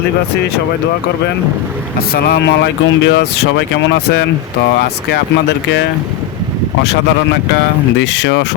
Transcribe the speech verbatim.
আদিবাসী সবাই দোয়া করবেন। আসসালামু আলাইকুম ভিউয়ার্স, সবাই কেমন আছেন? তো আজকে আপনাদেরকে অসাধারণ একটা দৃশ্য